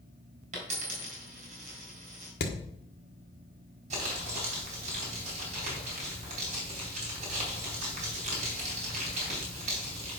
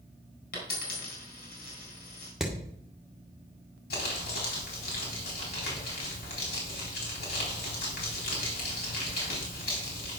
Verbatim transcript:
(no speech)